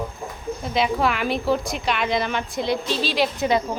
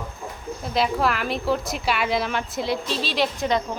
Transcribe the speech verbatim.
তো দেখো আমি করছি কাজ আর আমার ছেলে টিভি দেখছে। দেখো